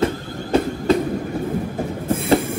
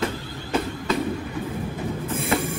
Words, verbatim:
(no speech)